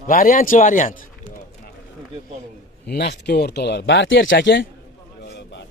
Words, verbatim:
Variantchi variant. Naqdga o'rtoqlar. Barterchi aka?